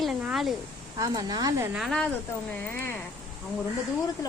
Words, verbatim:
இல்ல நாலு. ஆமா நாலு. நாலாவது ஒருத்தவங்க அவங்க ரொம்ப தூரத்துல